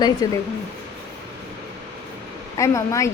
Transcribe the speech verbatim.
দেখুন আই মামা